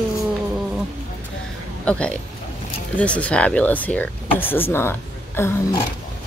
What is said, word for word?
Okay, this is fabulous here. This is not um,